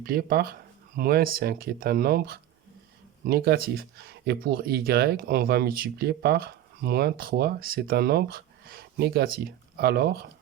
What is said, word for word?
multiplié par moins cinq, qui est un nombre négatif. Et pour y, on va multiplier par moins trois, c'est un nombre négatif. Alors,